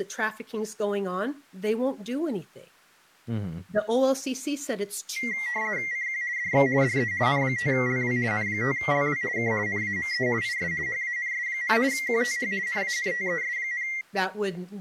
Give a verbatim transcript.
the trafficking's going on, they won't do anything. Mm-hmm. The O L C C said it's too hard. But was it voluntarily on your part, or were you forced into it? I was forced to be touched at work. That would